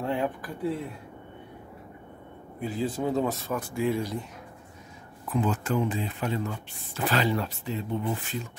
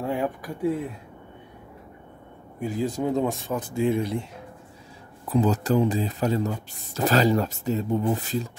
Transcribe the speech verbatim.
Na época de beleza, mandou umas fotos dele ali com botão de Phalaenopsis, Phalaenopsis de Bumbum Filo.